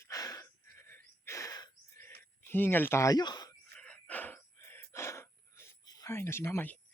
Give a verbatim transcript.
Hingal tayo. Ay, na si Mamay.